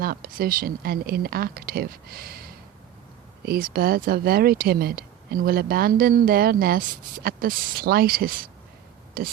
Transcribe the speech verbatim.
that position and inactive. These birds are very timid and will abandon their nests at the slightest